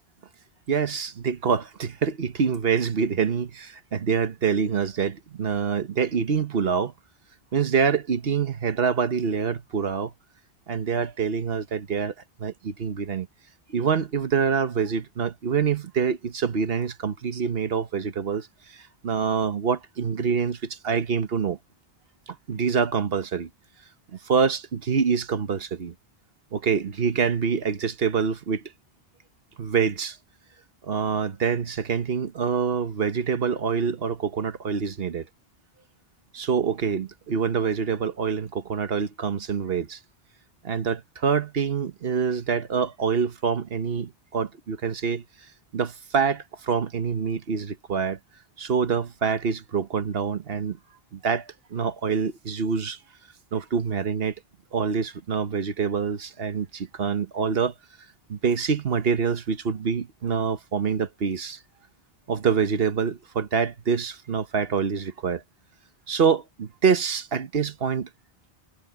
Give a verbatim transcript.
Yes, they call they're eating veg biryani, and they are telling us that uh, they're eating pulao, means they are eating Hyderabadi layered pulao, and they are telling us that they are uh, eating biryani. Even if there are veget, no, even if there it's a biryani is completely made of vegetables, uh, what ingredients which I came to know, these are compulsory. First, ghee is compulsory. Okay, ghee can be adjustable with veg. Uh, then second thing, uh, vegetable oil or coconut oil is needed. So okay, even the vegetable oil and coconut oil comes in veg. And the third thing is that uh, oil from any, or you can say the fat from any meat is required. So the fat is broken down, and that you know, oil is used you know, to marinate all these you know, vegetables and chicken, all the basic materials which would be you know, forming the base of the vegetable. For that, this you know, fat oil is required. So this at this point,